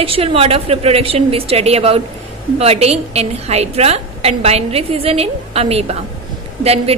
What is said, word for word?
Sexual mode of reproduction, we study about budding in Hydra and binary fission in Amoeba. Then we